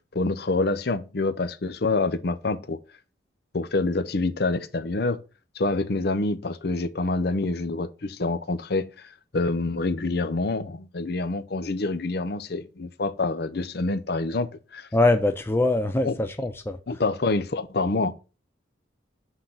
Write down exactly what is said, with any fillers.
pour notre relation, tu vois, parce que soit avec ma femme pour, pour faire des activités à l'extérieur, soit avec mes amis parce que j'ai pas mal d'amis et je dois tous les rencontrer euh, régulièrement. Régulièrement, quand je dis régulièrement, c'est une fois par deux semaines, par exemple, Ouais, bah tu vois, ouais, ou, ça change ça. ou parfois une fois par mois.